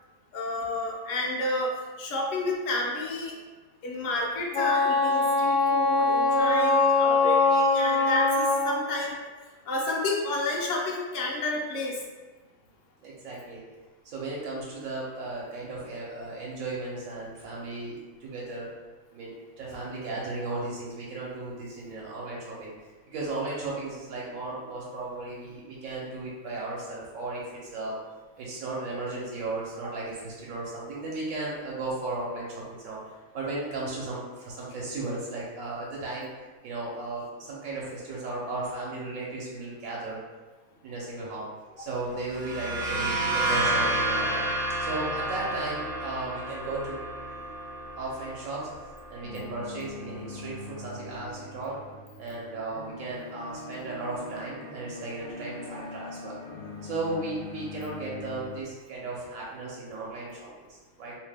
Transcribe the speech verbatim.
uh, and uh, shopping with family in markets, uh, eating street food, enjoying uh, waiting, and that's a sometime uh, something online shopping can replace. Exactly. So when it comes to the uh, kind of uh, uh, enjoyments and family together, I mean the family gathering, all these things, we cannot do this in uh, online shopping, because online shopping is like more most probably we, we can do it by ourselves, or if it's uh it's not an emergency or it's not like a festival or something, then we can uh, go for online shopping and all. But when it comes to some for some festivals, like uh, at the time, you know, uh, some kind of festivals, our, our family relatives will gather in a single home, so they will be like getting together. So so at that time, uh, we can go to offline shops and we can purchase any street foods as you as you told, and uh, we can uh, spend a lot of time, and it's like an entertainment factor as well. So we we cannot get the this kind of happiness in online shoppings, right?